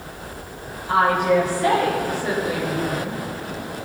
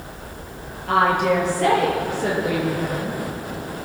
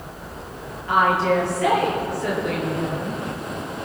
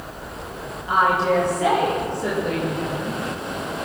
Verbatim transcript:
I dare say, said Lady Helen.